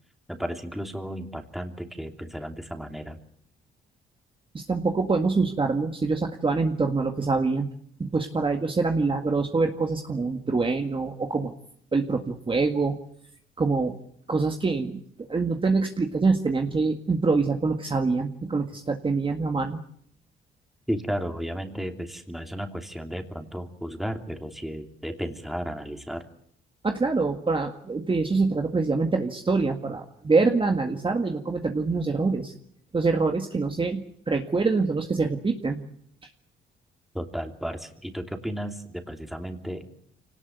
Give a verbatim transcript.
Me parece incluso impactante que pensaran de esa manera. Pues tampoco podemos juzgarlos, ellos actúan en torno a lo que sabían. Y pues para ellos era milagroso ver cosas como un trueno o como el propio fuego, como cosas que al no tener explicaciones tenían que improvisar con lo que sabían y con lo que esta- tenían a mano. Sí, claro, obviamente, pues no es una cuestión de, de pronto juzgar, pero sí de, de pensar, analizar. Ah, claro, para, de eso se trata precisamente la historia, para verla, analizarla y no cometer los mismos errores. Los errores que no se recuerdan son los que se repiten. Total, parce. ¿Y tú qué opinas de precisamente